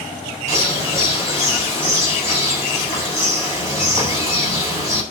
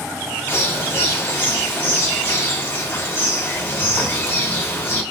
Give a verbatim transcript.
(no speech)